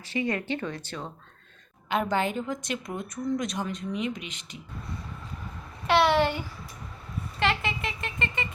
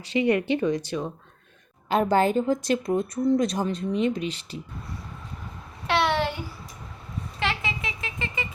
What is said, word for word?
পাশেই আর কি রয়েছে ও। আর বাইরে হচ্ছে প্রচণ্ড ঝমঝমিয়ে বৃষ্টি।